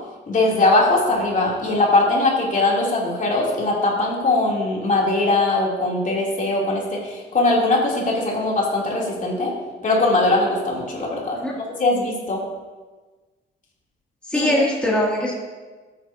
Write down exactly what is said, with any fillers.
desde abajo hasta arriba, y en la parte en la que quedan los agujeros la tapan con madera o con P V C o con este, con alguna cosita que sea como bastante resistente, pero con madera me gusta mucho, la verdad. No sé si has visto. Sí, he visto, la verdad que es